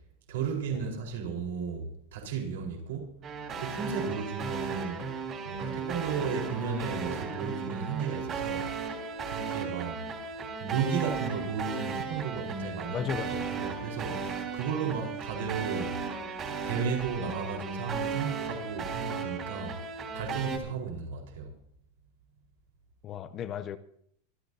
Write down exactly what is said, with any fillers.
겨루기는 사실 너무 다칠 위험이 있고 평소에 보여주는 태권도의 보면은 보여주는 행위가 있어서 막 묘기 같은 걸 보여주는 태권도가 굉장히 많이 맞아 맞아 그래서 그걸로 막 다들 대회도 나가가지고 사람이 생각하고 보니까 발전도 하고 있는 것 같아요. 와, 네 맞아요.